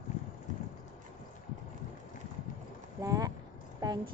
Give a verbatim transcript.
และแปรง